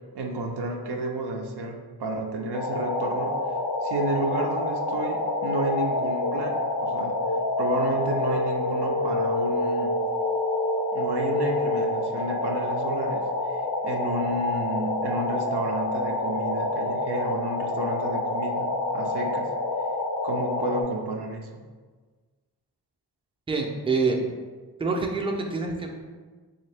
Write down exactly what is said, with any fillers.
encontrar qué debo de hacer para tener ese retorno, si en el lugar donde estoy no hay ningún plan. O sea, probablemente no hay ninguno para un no hay una implementación de paneles solares en un en un restaurante de comida callejera o en un restaurante de comida a secas. ¿Cómo puedo comparar eso? Bien, eh, creo que aquí lo que tienes que